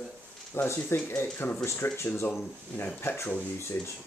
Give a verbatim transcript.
Laz, you think it kind of restrictions on, you know, petrol usage